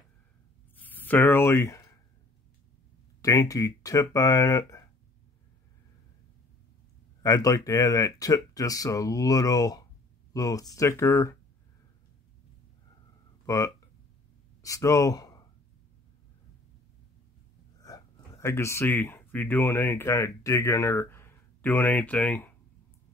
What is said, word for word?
fairly dainty tip on it. I'd like to have that tip just a little, little thicker, but still, I can see if you're doing any kind of digging or doing anything,